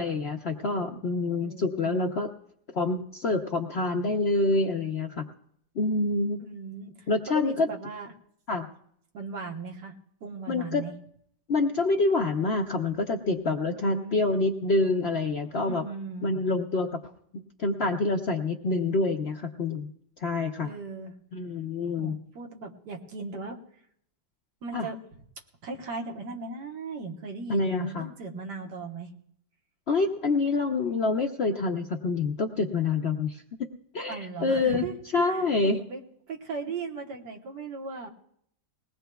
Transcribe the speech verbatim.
อะไรอย่างเงี้ยค่ะ ก็ อืม สุกแล้วเราก็พร้อมเสิร์ฟ พร้อมทานได้เลย อะไรอย่างเงี้ยค่ะ อืม อืม รสชปกาติติกจ็ ะแบบว่า ค่ะ หวาน ๆ ไหมคะ? ปรุงหวาน มันก็ ๆ ไหม? มันก็ไม่ได้หวานมากค่ะ มันก็จะติดแบบรสชาติเปรี้ยวนิดหนึ่ง อะไรอย่างเงี้ย ก็อืแบบมันม ลงตัวกับ น้ำตาลที่เราใส่นิดหนึ่งด้วย อย่างเงี้ยค่ะคุณหญิง ใช่ค่เะ ออ อืโอ้โฮ ม พูดแล้วแบบอยากกิน แต่ว่า มันค่จะ ะ คล้าย ๆ กับไอ้นั่นไหมนะ หญิงเคยได้ยอินะไรอะคต้มะ? จืดมะนาวดองไหม? เอ๊ย อันนี้เรา เราไม่เคยทานเลยค่ะคุณหญิง ต้มจืดมะนาวดอง อ้าวเหรอ เออ ใช่ แต่หญิงไป ไปเคยได้ยินมาจากไหนก็ไม่รู้อะ